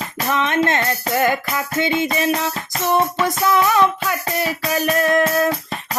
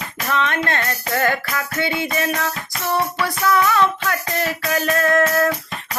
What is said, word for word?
धानक खाखरी जना सूप सा फटकल।